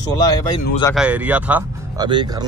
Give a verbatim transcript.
सोलह है भाई, नूजा का एरिया था। अभी घर